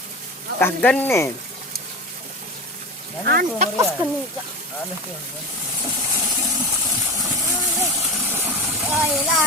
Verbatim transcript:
Kaggan eh. An, tapos kaniga. Ay,